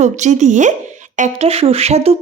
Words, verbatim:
সবজি দিয়ে একটা সুস্বাদু